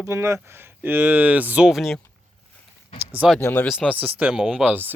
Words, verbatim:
зроблена е, ззовні. Задня навісна система у вас